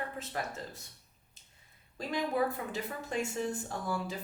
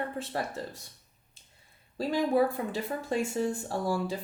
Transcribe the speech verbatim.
perspectives. We may work from different places along different